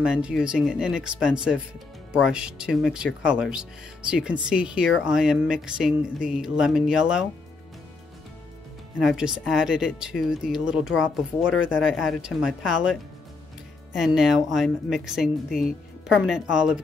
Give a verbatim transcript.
And using an inexpensive brush to mix your colors. So you can see here I am mixing the lemon yellow, and I've just added it to the little drop of water that I added to my palette. And now I'm mixing the permanent olive